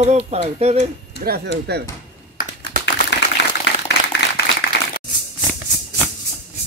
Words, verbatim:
Todo para ustedes, gracias a ustedes.